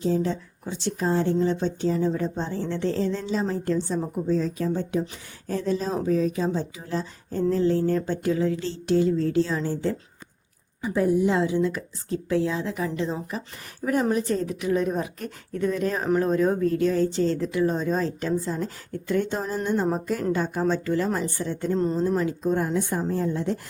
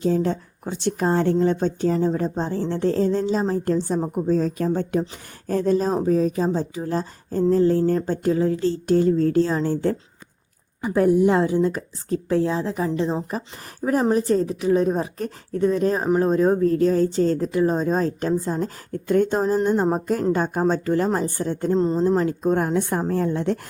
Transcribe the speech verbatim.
ക്കേണ്ട കുറച്ച് കാര്യങ്ങളെ പറ്റിയാണ് ഇവിടെ പറയുന്നത്. ഏതെല്ലാം ഐറ്റംസ് നമുക്ക് ഉപയോഗിക്കാൻ പറ്റും, ഏതെല്ലാം ഉപയോഗിക്കാൻ പറ്റില്ല എന്നുള്ളതിനെ പറ്റിയുള്ളൊരു ഡീറ്റെയിൽ വീഡിയോ ആണിത്. അപ്പോൾ എല്ലാവരും ഒന്ന് സ്കിപ്പ് ചെയ്യാതെ കണ്ടു നോക്കാം. ഇവിടെ നമ്മൾ ചെയ്തിട്ടുള്ളൊരു വർക്ക് ഇതുവരെ നമ്മൾ ഓരോ വീഡിയോ ആയി ചെയ്തിട്ടുള്ള ഓരോ ഐറ്റംസാണ്. ഇത്രയും തോനൊന്നും നമുക്ക് ഉണ്ടാക്കാൻ പറ്റില്ല. മത്സരത്തിന് മൂന്ന് മണിക്കൂറാണ് സമയമുള്ളത്.